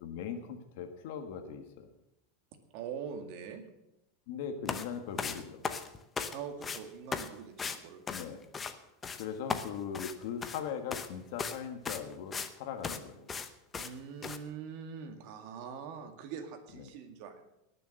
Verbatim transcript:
그 메인 컴퓨터에 플러그가 돼 있어요. 어, 네. 근데 그 인간이 그걸 모르죠. 아, 그렇죠. 인간이 모르겠죠. 그걸. 네. 그래서 그, 그 사회가 진짜 사회인 줄 알고 살아가는 거예요. 음, 아, 그게 다 진실인 줄 알고.